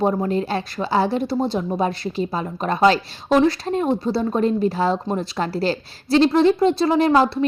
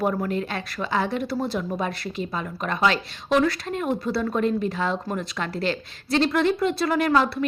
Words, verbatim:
বর্মনের একশো এগারোতম জন্মবার্ষিকী পালন করা হয়। অনুষ্ঠানের উদ্বোধন করেন বিধায়ক মনোজ কান্তি দেব, যিনি প্রদীপ প্রজ্বলনের মাধ্যমে